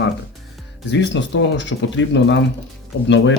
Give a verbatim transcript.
Звісно, з того, що потрібно нам обновити